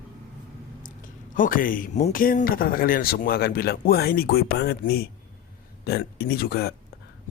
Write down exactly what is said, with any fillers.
Oke, okay, mungkin rata-rata kalian semua akan bilang, wah ini gue banget nih. Dan ini juga